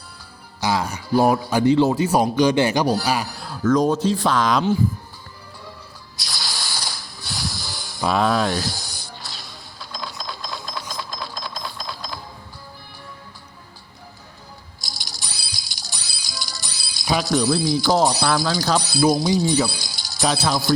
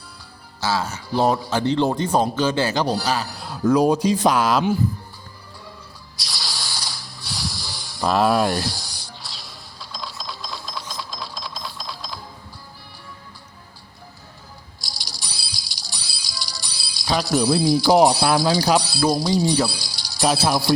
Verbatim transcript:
อ่าโลอันนี้โลที่สองเกินแดกครับผมอ่าโลที่สามไปถ้าเกิดไม่มีก็ตามนั้นครับดวงไม่มีกับกาชาฟรี